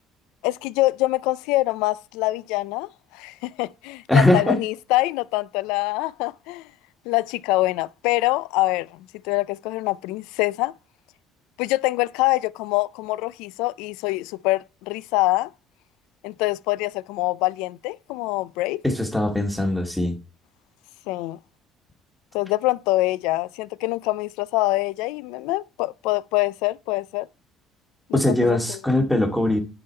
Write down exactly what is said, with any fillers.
Es que yo, yo me considero más la villana, la antagonista y no tanto la, la chica buena. Pero, a ver, si tuviera que escoger una princesa, pues yo tengo el cabello como, como rojizo y soy súper rizada. Entonces podría ser como valiente, como brave. Eso estaba pensando, sí. Sí. Entonces de pronto ella, siento que nunca me he disfrazado de ella y me, me- pu- puede, puede ser, puede ser. O De sea, pronto me llevas con gustaría. el pelo cobrizo,